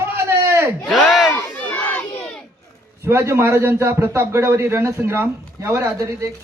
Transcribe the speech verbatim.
शिवाजी महाराजांचा प्रतापगडावरील रणसंग्राम यावर आधारित एक